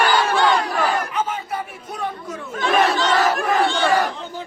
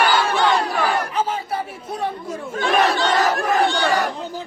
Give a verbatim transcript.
আমার দাবি পূরণ করুন।